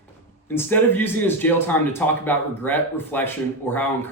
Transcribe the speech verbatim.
Instead of using his jail time to talk about regret, reflection, or how